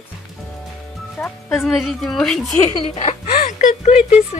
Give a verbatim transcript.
Посмотрите мой теле. Какой ты смешной.